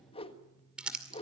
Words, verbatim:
(no speech)